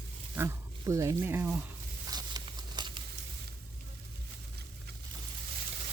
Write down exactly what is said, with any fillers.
เอาเปื่อยไม่เอา